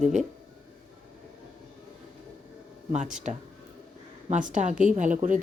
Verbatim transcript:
দেবে মাছটা মাছটা আগেই ভালো করে